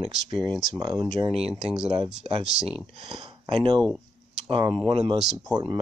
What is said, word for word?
experience and my own journey and things that I've I've seen. I know um, one of the most important